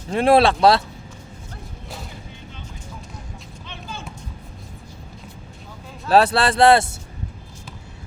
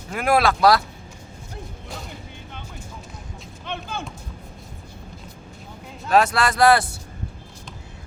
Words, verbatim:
Nunulak ba? Last, last, last.